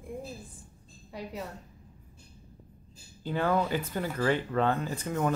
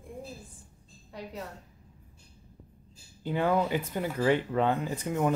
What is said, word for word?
It is. How are you feeling? You know, it's been a great run. It's going to be one